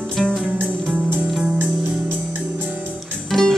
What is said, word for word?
(no speech)